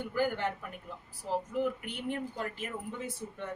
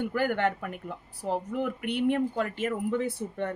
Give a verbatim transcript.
கூட இதை வேர் பண்ணிக்கலாம். ஸோ அவ்வளோ ஒரு ப்ரீமியம் குவாலிட்டியாக ரொம்பவே சூப்பராக